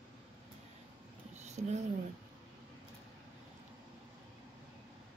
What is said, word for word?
Just another one.